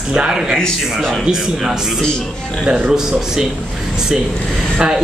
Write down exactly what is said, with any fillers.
Largas, larguísimas, larguísimas, sí, del ruso, sí, sí. Uh,